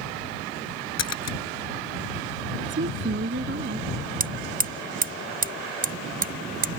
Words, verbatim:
It's not familiar at all.